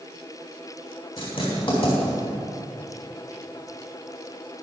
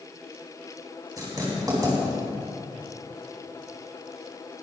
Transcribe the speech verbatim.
(no speech)